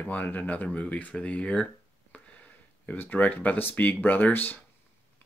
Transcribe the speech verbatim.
I wanted another movie for the year. It was directed by the Spieg brothers.